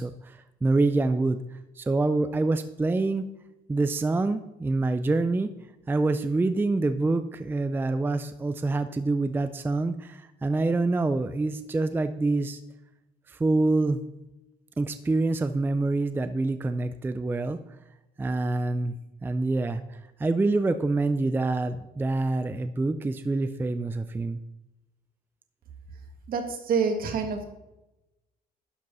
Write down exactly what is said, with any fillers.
so Norwegian Wood. So I, w- I was playing the song in my journey. I was reading the book uh, that was also had to do with that song, and I don't know, it's just like this full experience of memories that really connected well, and and yeah, I really recommend you that that uh, book is really famous of him. That's the kind of